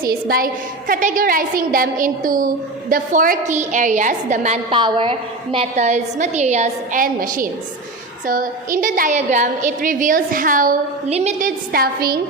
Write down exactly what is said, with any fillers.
by categorizing them into the four key areas: the manpower, methods, materials, and machines. So in the diagram, it reveals how limited staffing